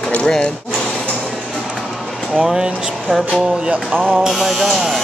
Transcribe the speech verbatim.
got a red, orange, purple. Yep. Oh my god.